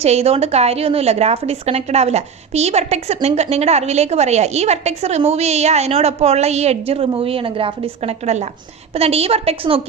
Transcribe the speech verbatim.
ചെയ്തുകൊണ്ട് കാര്യമൊന്നുമില്ല, graph disconnected ആവില്ല. അപ്പോൾ ഈ വെർട്ടെക്സ് നിങ്ങൾ നിങ്ങളുടെ അറിവിലേക്ക് പറയുക, ഈ വെർട്ടെക്സ് റിമൂവ് ചെയ്യുക, അതിനോടൊപ്പം ഉള്ള ഈ എഡ്ജ് റിമൂവ് ചെയ്യണം, ഗ്രാഫ് ഡിസ്കണക്റ്റഡ് അല്ല. ഇപ്പോൾ ഈ വെർട്ടെക്സ് നോക്കി